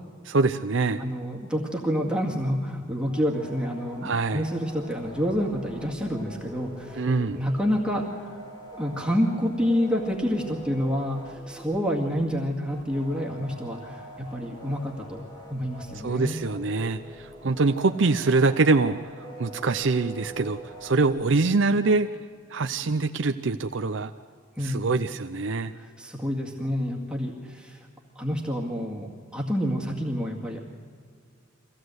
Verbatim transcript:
そうですよね。あの、独特のダンスの動きをですね、あの、はい。真似する人って、あの、上手な方いらっしゃるんですけど、うん。なかなか、あ、完コピができる人っていうのは、そうはいないんじゃないかなっていうぐらい、あの人はやっぱり上手かったと思いますよね。そうですよね。ほんとにコピーするだけでも難しいですけど、それをオリジナルで発信できるっていうところがうん、すごいですよね。すごいですね。やっぱり、あの人はもう後にも先にもやっぱり